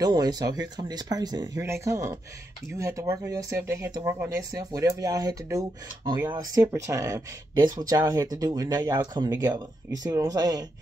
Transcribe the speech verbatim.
doing. So here come this person. Here they come. You had to work on yourself. They had to work on themselves. Whatever y'all had to do on y'all separate time, that's what y'all had to do. And now y'all come together. You see what I'm saying?